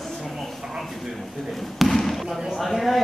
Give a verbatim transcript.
下げない